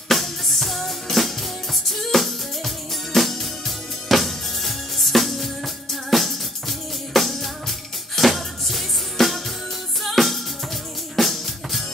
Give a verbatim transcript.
(no speech)